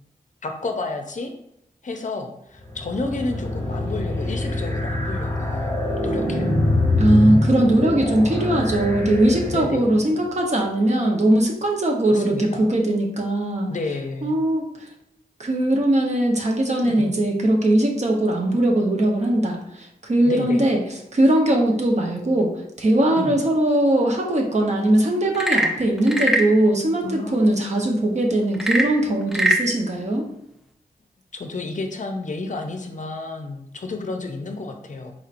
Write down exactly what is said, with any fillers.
바꿔봐야지 해서 저녁에는 조금 안 보려고 의식적으로 안 보려고 노력해요. 아 그런 노력이 좀 필요하죠. 이게 네. 의식적으로 생각하지 않으면 너무 습관적으로 이렇게 맞습니다. 보게 되니까. 네. 어 그러면은 자기 전에는 이제 그렇게 의식적으로 안 보려고 노력을 한다. 그런데 네네. 그런 경우도 말고 대화를 음. 서로 하고 있거나 아니면 상대방이 앞에 있는데도 스마트폰을 아. 자주 보게 되는 그런 경우도 있으신가요? 저도 이게 참 예의가 아니지만 저도 그런 적 있는 것 같아요.